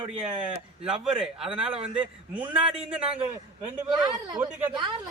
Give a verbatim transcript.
Lover. அதனால வந்து முன்னாடி இருந்து நாங்க ரெண்டு பேரும் ஒட்டுக்க